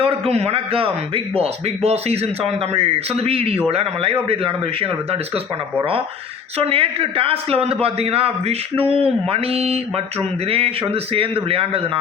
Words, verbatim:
எல்லோருக்கும் வணக்கம். Big pass big Boss season seven Tamil. So இந்த வீடியோவில் நம்ம லைவ் அப்டேட்டில் நடந்த விஷயங்கள் பற்றி தான் டிஸ்கஸ் பண்ண போகிறோம். ஸோ நேற்று டாஸ்கில் வந்து பார்த்தீங்கன்னா விஷ்ணு, மணி மற்றும் தினேஷ் வந்து சேர்ந்து விளையாண்டதுனால